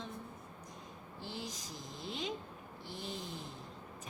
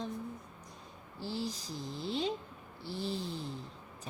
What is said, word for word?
이십이. 자,